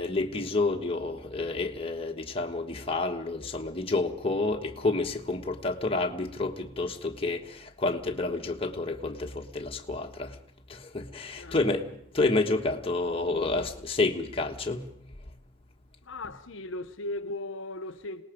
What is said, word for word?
l'episodio eh, eh, diciamo di fallo, insomma di gioco, e come si è comportato l'arbitro, piuttosto che quanto è bravo il giocatore e quanto è forte la squadra. Tu hai mai, tu hai mai giocato, a- segui il calcio? Ah sì, lo seguo, lo seguo.